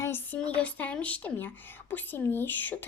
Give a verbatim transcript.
Yani simli göstermiştim ya. Bu simliği şu